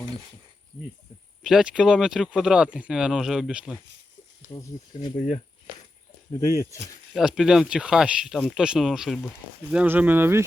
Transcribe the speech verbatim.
Місце. п'ять кілометрів квадратних, мабуть, вже обійшли. Розвідка не дає. Не дається. Зараз підемо в ті хащі, там точно щось буде. Йдемо вже ми на вихід.